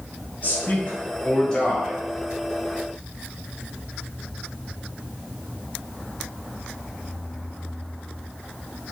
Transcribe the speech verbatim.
Speak or die.